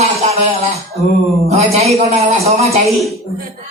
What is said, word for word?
Chạy con nào là số mà chạy